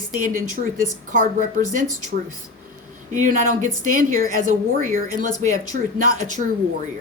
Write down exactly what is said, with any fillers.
stand in truth. This card represents truth. You and I don't get to stand here as a warrior unless we have truth, not a true warrior.